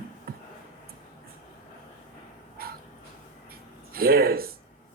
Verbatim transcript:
Yes.